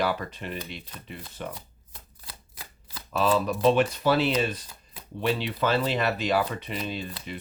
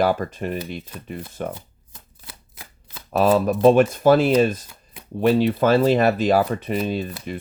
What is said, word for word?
opportunity to do so. Um, but what's funny is when you finally have the opportunity to do